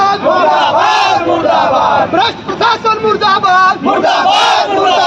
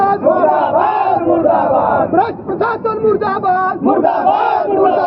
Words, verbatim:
मुर्दाबाद मुर्दाबाद भ्रष्ट प्रशासन मुर्दाबाद मुर्दाबाद मुर्दाबाद